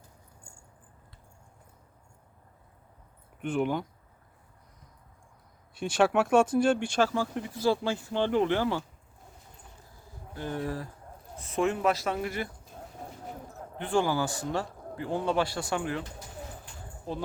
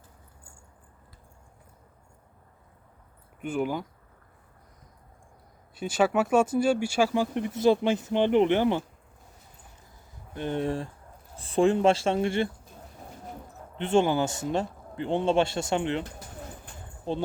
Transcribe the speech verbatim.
Düz olan. Şimdi çakmakla atınca bir çakmaklı bir düz atma ihtimali oluyor ama e, soyun başlangıcı düz olan aslında. Bir onla başlasam diyorum.